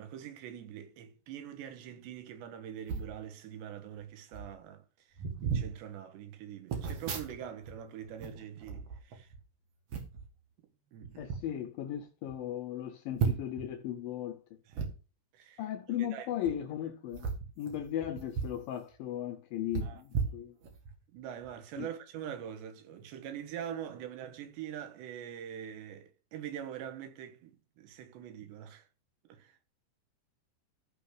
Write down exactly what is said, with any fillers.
una cosa incredibile, è pieno di argentini che vanno a vedere il murales di Maradona che sta in centro a Napoli, incredibile. C'è proprio un legame tra napoletani e argentini. Eh sì, questo l'ho sentito dire più volte. Eh, prima o poi comunque un bel viaggio se lo faccio anche lì. Dai Marzio, allora facciamo una cosa, ci, ci organizziamo, andiamo in Argentina e, e vediamo veramente se è come dicono.